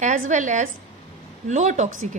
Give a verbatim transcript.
as well as low toxic